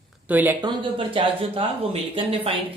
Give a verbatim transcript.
तो इलेक्ट्रॉन के ऊपर चार्ज जो था वो मिल्कन ने फाइंड